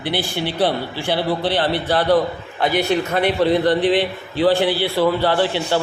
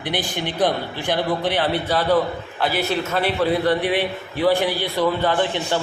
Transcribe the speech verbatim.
दिनेश निकम, तुषार भोकरे, अमित जाधव, अजय शिलखाने, प्रवीण रणदिवे, युवा सेनेचे सोहम जाधव, चिंता